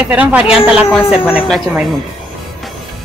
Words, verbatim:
Preferăm varianta la conservă, ne place mai mult.